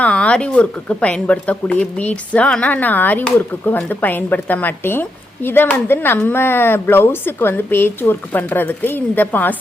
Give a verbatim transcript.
ஆரி ஒர்க்குக்கு பயன்படுத்தக்கூடிய பீட்ஸு, ஆனால் நான் ஆரி ஒர்க்குக்கு வந்து பயன்படுத்த மாட்டேன். இதை வந்து நம்ம ப்ளவுஸுக்கு வந்து பேட்ச் ஒர்க் பண்ணுறதுக்கு இந்த பாசி